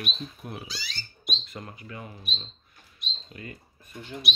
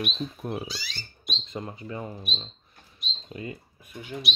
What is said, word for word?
coupe quoi, pour que ça marche bien. Voilà. Vous voyez, ce jeune